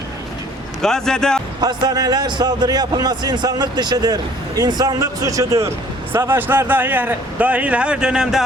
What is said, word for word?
Gazze'de hastaneler saldırı yapılması insanlık dışıdır. İnsanlık suçudur. Savaşlar dahil, dahil her dönemde